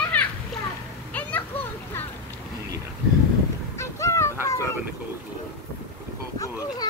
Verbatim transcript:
In the cold tub. Yeah. I have to have in the cold pool. The cold pool is